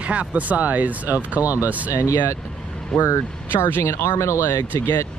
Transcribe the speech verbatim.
half the size of Columbus, and yet we're charging an arm and a leg to get